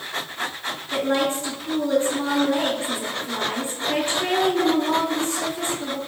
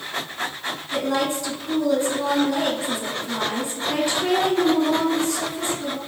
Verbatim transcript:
It likes to pull its long legs as it flies by trailing them along the surface of the